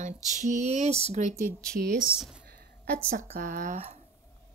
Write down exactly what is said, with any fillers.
cheese, grated cheese, at saka